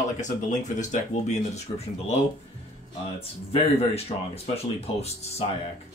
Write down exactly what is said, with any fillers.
Like I said, the link for this deck will be in the description below. Uh, it's very, very strong, especially post-Syac.